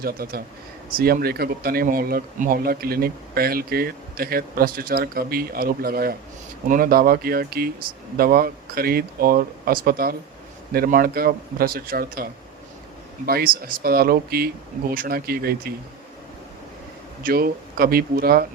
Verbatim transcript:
जाता था। सीएम रेखा गुप्ता ने मोहल्ला मोहल्ला क्लिनिक पहल के तहत भ्रष्टाचार का भी आरोप लगाया। उन्होंने दावा किया कि दवा खरीद और अस्पताल निर्माण का भ्रष्टाचार था। बाईस अस्पतालों की घोषणा की गई थी जो कभी पूरा